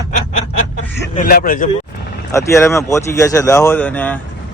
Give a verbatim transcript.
એટલે આપણે અત્યારે અમે પહોંચી ગયા છે દાહોદ અને